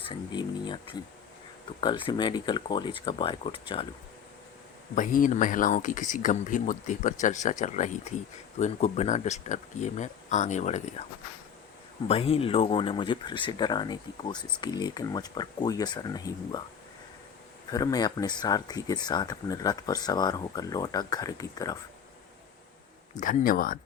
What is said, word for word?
संजीवनियाँ थीं। तो कल से मेडिकल कॉलेज का बायकॉट चालू। वहीं इन महिलाओं की किसी गंभीर मुद्दे पर चर्चा चल रही थी तो इनको बिना डिस्टर्ब किए मैं आगे बढ़ गया। वहीं लोगों ने मुझे फिर से डराने की कोशिश की, लेकिन मुझ पर कोई असर नहीं हुआ। फिर मैं अपने सारथी के साथ अपने रथ पर सवार होकर लौटा घर की तरफ। धन्यवाद।